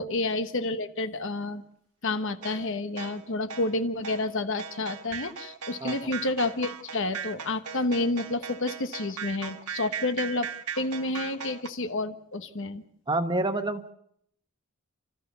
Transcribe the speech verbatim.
ए आई से रिलेटेड काम आता है या थोड़ा कोडिंग वगैरह ज़्यादा अच्छा आता है, उसके हाँ लिए हाँ। फ्यूचर काफ़ी अच्छा है। तो आपका मेन मतलब फोकस किस चीज़ में है, सॉफ्टवेयर डेवलपिंग में है कि किसी और उसमें है? हाँ मेरा मतलब